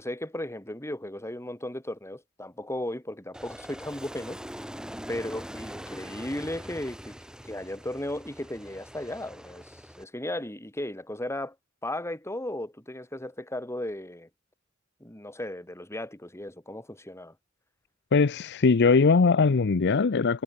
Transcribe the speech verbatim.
sé que, por ejemplo, en videojuegos hay un montón de torneos, tampoco voy porque tampoco soy tan bueno, pero increíble que, que, que haya un torneo y que te llegue hasta allá, ¿no? es, es genial. ¿Y, y qué? ¿La cosa era paga y todo o tú tenías que hacerte cargo de, no sé, de, de los viáticos y eso? ¿Cómo funcionaba? Pues si yo iba al mundial, era